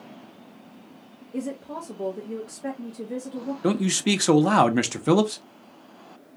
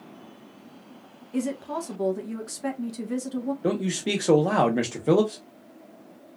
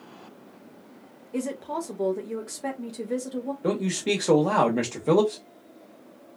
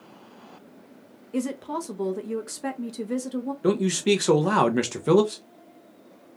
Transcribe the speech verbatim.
Is it possible that you expect me to visit a woman? Don't you speak so loud, Mister Phillips.